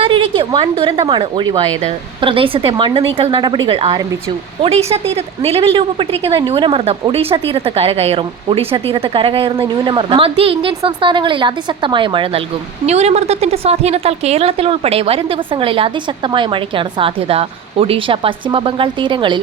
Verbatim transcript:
ിലേക്ക് വൻ ദുരന്തമാണ് ഒഴിവായത്. പ്രദേശത്തെ മണ്ണ് നീക്കൽ നടപടികൾ ആരംഭിച്ചു. ഒഡീഷ തീരത്ത് നിലവിൽ രൂപപ്പെട്ടിരിക്കുന്ന ന്യൂനമർദ്ദം ഒഡീഷ തീരത്ത് കരകയറും. ഒഡീഷ തീരത്ത് കരകയറുന്ന ന്യൂനമർദ്ദം മധ്യ ഇന്ത്യൻ സംസ്ഥാനങ്ങളിൽ അതിശക്തമായ മഴ നൽകും. ന്യൂനമർദ്ദത്തിന്റെ സ്വാധീനത്താൽ കേരളത്തിൽ ഉൾപ്പെടെ വരും ദിവസങ്ങളിൽ അതിശക്തമായ മഴയ്ക്കാണ് സാധ്യത. ഒഡീഷ, പശ്ചിമ ബംഗാൾ തീരങ്ങളിൽ